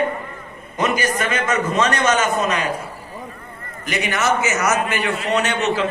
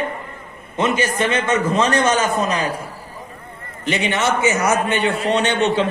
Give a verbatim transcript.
उनके समय पर घुमाने वाला फोन आया था, लेकिन आपके हाथ में जो फोन है वो कम